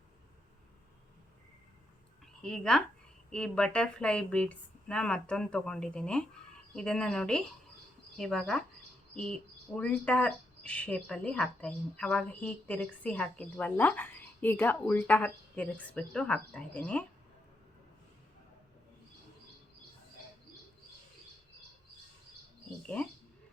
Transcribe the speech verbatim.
ಈಗ ಈ ಬಟರ್ಫ್ಲೈ ಬೀಡ್ಸ್ನ ಮತ್ತೊಂದು ತೊಗೊಂಡಿದ್ದೀನಿ. ಇದನ್ನು ನೋಡಿ ಇವಾಗ ಈ ಉಲ್ಟಾ ಶೇಪಲ್ಲಿ ಹಾಕ್ತಾಯಿದ್ದೀನಿ. ಆವಾಗ ಹೀಗೆ ತಿರುಗಿಸಿ ಹಾಕಿದ್ವಲ್ಲ, ಈಗ ಉಲ್ಟಾ ತಿರುಗಿಸ್ಬಿಟ್ಟು ಹಾಕ್ತಾಯಿದ್ದೀನಿ. ಹೀಗೆ